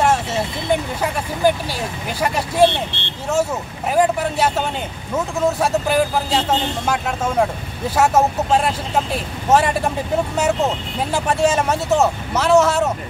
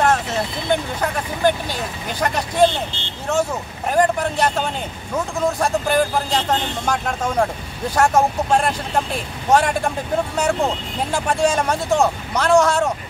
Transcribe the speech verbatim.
Cement Visakha సిమెంట్ని Visakha స్టీల్ని ఈరోజు private పరం చేస్తామని నూటుకు నూరు శాతం ప్రైవేట్ పరం చేస్తామని మాట్లాడుతూ ఉన్నాడు. విశాఖ ఉక్కు పరిరక్షణ కమిటీ పోరాట కమిటీ పిలుపు మేరకు నిన్న పదివేల మందితో మానవహారం